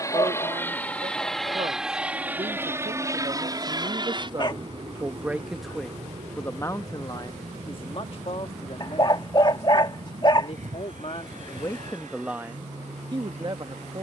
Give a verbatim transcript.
Or break a twig, for the mountain lion is much faster than man. And if Old Man awakened the lion, he would never have fought.